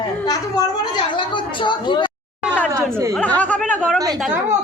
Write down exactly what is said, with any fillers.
এত বড় বড় জানলা করছো কি তার জন্য আর হাওয়া খাবে না গরমে।